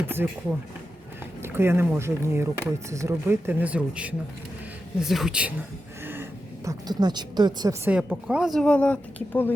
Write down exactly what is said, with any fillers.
Дзику. Тільки я не можу однією рукою це зробити, незручно. Незручно. Так, тут начебто це все я показувала, такі поли.